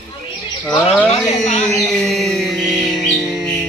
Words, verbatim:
Ay.